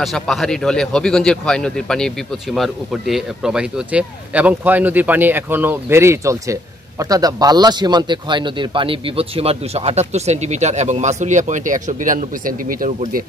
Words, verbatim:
আসা পাহাড়ি ঢলে হবিগঞ্জের খোয়াই নদীর পানি বিপদসীমার উপর দিয়ে প্রবাহিত হচ্ছে এবং খোয়াই নদীর পানি এখনও বেড়েই চলছে। অর্থাৎ বাল্লা সীমান্তে খোয়াই নদীর পানি বিপদসীমার দুশো আটাত্তর সেন্টিমিটার এবং মাসুলিয়া পয়েন্টে একশো বিরানব্বই সেন্টিমিটার উপর দিয়ে